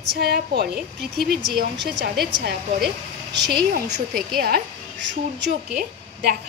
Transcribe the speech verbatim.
ছায়া পড়ে, পৃথিবীর যে অংশে চাঁদের ছায়া পড়ে সেই অংশ থেকে আর সূর্যকে দেখা